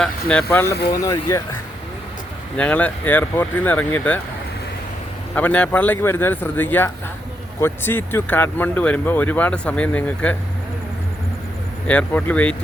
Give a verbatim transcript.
നേപ്പാളിൽ പോകുന്ന വഴിക്ക് ഞങ്ങൾ എയർപോർട്ടിൽ നിന്ന് ഇറങ്ങിയിട്ട് അപ്പോൾ നേപ്പാളിലേക്ക് വരുന്നവർ ശ്രദ്ധിക്കുക, കൊച്ചി ടു കാഠ്മണ്ഡു വരുമ്പോൾ ഒരുപാട് സമയം നിങ്ങൾക്ക് എയർപോർട്ടിൽ വെയിറ്റ്